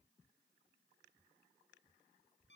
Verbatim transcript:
(no speech)